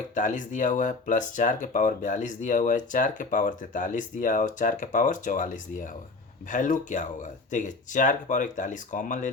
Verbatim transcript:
इकतालीस दिया हुआ है, प्लस चार के पावर बयालीस दिया हुआ है, चार के पावर तैंतालीस दिया और चार के पावर चौवालीस दिया हुआ है। वैल्यू क्या होगा? देखिए चार के पावर इकतालीस कॉमन ले